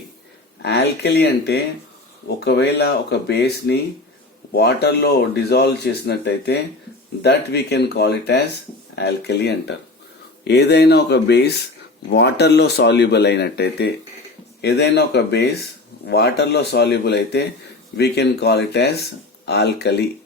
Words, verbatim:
Alkali అంటే ఒకవేళ ఒక బేస్ ని వాటర్ లో డిజాల్వ్ చేసినట్టయితే that we can call it as alkali అంటారు. ఏదైనా ఒక బేస్ వాటర్ లో సాల్యుబుల్ అయినట్టయితే ఏదైనా ఒక బేస్ వాటర్ లో సాల్యుబుల్ అయితే we can call it as alkali.